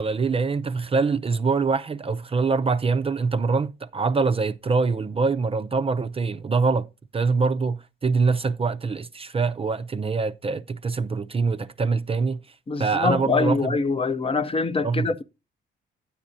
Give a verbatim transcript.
ولا ليه؟ لان انت في خلال الاسبوع الواحد او في خلال الاربع ايام دول انت مرنت عضله زي التراي والباي مرنتها مرتين، وده غلط. انت لازم برضو تدي لنفسك وقت للاستشفاء ووقت ان هي ت- تكتسب بروتين وتكتمل تاني. فانا بالظبط، برضو ايوه رافض ايوه ايوه، انا فهمتك رافض كده.